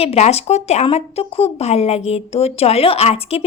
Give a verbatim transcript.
Brush করতে আমার তো খুব ভাল লাগে। তো চলো আজকে